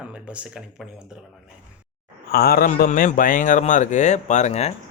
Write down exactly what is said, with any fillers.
நம்ம bus connect பண்ணி வந்துடுவேன் நான். ஆரம்பமே பயங்கரமாக இருக்குது பாருங்கள்.